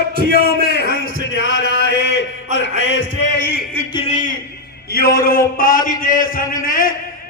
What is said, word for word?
मुट्ठियों में हंस न्यारा है। और ऐसे ही इटली यूरोपा दी देश ने